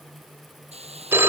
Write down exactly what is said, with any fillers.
(no speech)